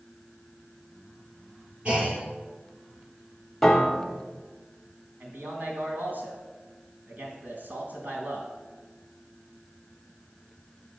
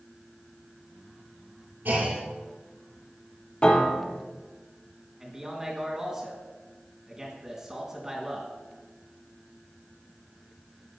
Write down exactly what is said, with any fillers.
And be on thy guard also against the assaults of thy love.